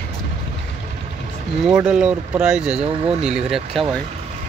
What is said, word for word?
Model और price है जो वो नहीं लिख रखा भाई।